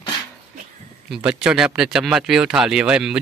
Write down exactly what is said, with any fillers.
बच्चों ने अपने चम्मच भी उठा लिए भाई।